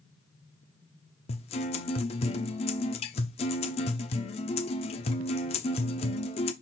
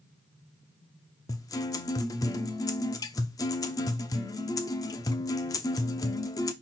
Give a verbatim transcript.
(no speech)